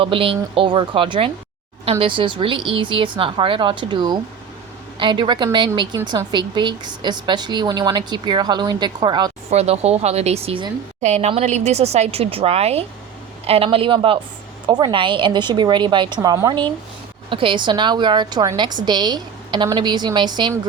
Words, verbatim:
bubbling over cauldron. And this is really easy. It's not hard at all to do. I do recommend making some fake bakes, especially when you want to keep your Halloween decor out for the whole holiday season. Okay, now I'm going to leave this aside to dry. And I'm going to leave them about overnight, and they should be ready by tomorrow morning. Okay, so now we are to our next day, and I'm going to be using my same